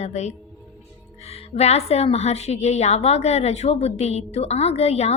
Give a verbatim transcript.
ವ್ಯಾಸ ಮಹರ್ಷಿಗೆ ಯಾವಾಗ ರಜೋಬುದ್ಧಿ ಇತ್ತು, ಆಗ ಯಾವ